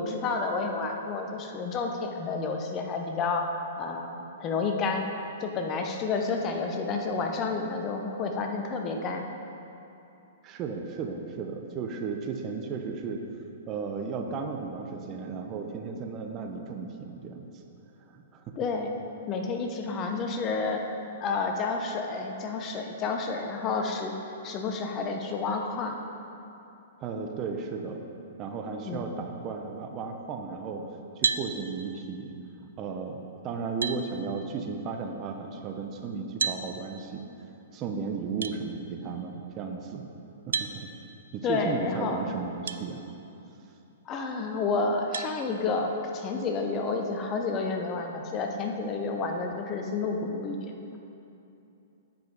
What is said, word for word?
知道的我也玩过，就是种田的游戏，还比较呃很容易干。就本来是个休闲游戏，但是玩上瘾了就会发现特别干。是的，是的，是的，就是之前确实是呃要干了很长时间，然后天天在那那里种田这样子。对，每天一起床就是呃浇水、浇水、浇水，然后时时不时还得去挖矿。呃，对，是的，然后还需要打怪、挖挖矿，然后去破解谜题。呃，当然，如果想要剧情发展的话，还需要跟村民去搞好关系，送点礼物什么的给他们，这样子。你最近对，有然在玩什么游后戏啊？啊，我上一个前几个月我已经好几个月没玩游戏了，前几个月玩的就是《星露谷物语》。